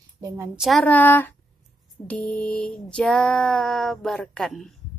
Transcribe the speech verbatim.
dengan cara dijabarkan.